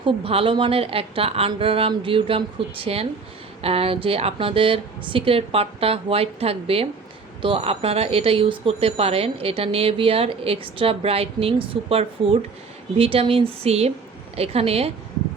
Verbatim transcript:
খুব ভালো মানের একটা আন্ডার আর্ম ডিওড্রাম খুঁজছেন যে আপনাদের সিক্রেট পার্টটা হোয়াইট থাকবে, তো আপনারা এটা ইউজ করতে পারেন। এটা নেভিয়ার extra brightening super food vitamin C, এখানে